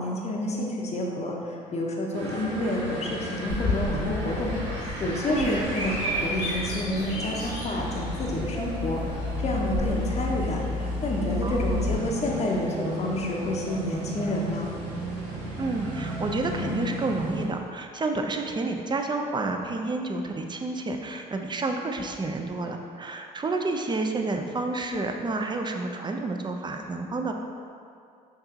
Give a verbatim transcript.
年轻人的兴趣结合，比如说做音乐、短视频或者网络活动。有些人呢会鼓励年轻人用家乡话讲自己的生活，这样呢更有参与感。那你觉得这种结合现代元素的方式会吸引年轻人吗？嗯，我觉得肯定是更容易的。像短视频里的家乡话配音就特别亲切，那比上课是吸引人多了。除了这些现在的方式，那还有什么传统的做法能帮到